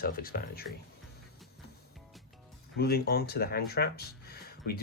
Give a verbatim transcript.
Self-explanatory. Moving on to the hand traps,